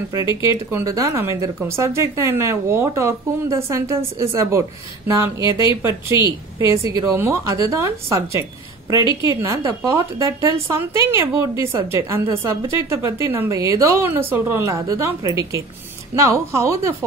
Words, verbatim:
predicate கொண்டுதான் அமைந்திருக்கும். Subject என்ன? what or whom the sentence is about. நாம் எதை பற்றி பேசுகிறோமோ அதுதான் subject. predicate-னா the part that tells something about the subject. அந்த சப்ஜெக்ட பத்தி நம்ம ஏதோ ஒன்னு சொல்றோம்ல அதுதான் predicate. Now how the